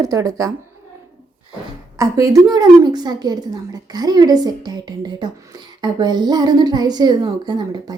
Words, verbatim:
ചേർത്ത് കൊടുക്കാം. അപ്പോൾ ഇതുകൂടെ ഒന്ന് മിക്സാക്കി എടുത്ത് നമ്മുടെ കറി ഇവിടെ സെറ്റായിട്ടുണ്ട് കേട്ടോ. അപ്പോൾ എല്ലാവരും ഒന്ന് ട്രൈ ചെയ്ത് നോക്കുക. നമ്മുടെ